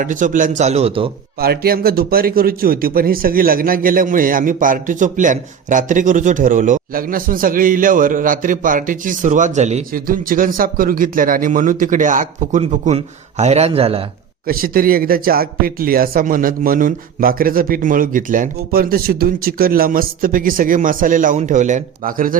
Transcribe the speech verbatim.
पार्टीचो plan चालू होतो। Party आमका दुपारी करूची होती, पण ही सगळी लग्नाक गेल्यामुळे आम्ही पार्टीचो प्लॅन रात्री करूचो ठरवलो। लग्नासून सगळी इल्यावर रात्री पार्टीची सुरुवात झाली। सिद्धून चिकन साफ करू घेतल्यान आणि मनू तिकडे आग फुकून फुकून हैराण झाला। कशी तरी एकदाची आग पेटली असा म्हणत म्हणून भाकरीचं पीठ मळू घेतल्यान। तोपर्यंत सिद्धून चिकनला मस्तपैकी सगळे मसाले लावून ठेवल्यान। भाकरीचं